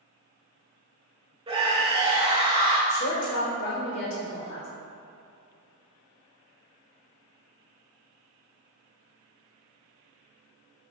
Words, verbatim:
Short, sharp Brown began to become hot.